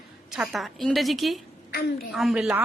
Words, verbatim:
ছাতা। ইংরেজি কি? আমব্রেলা।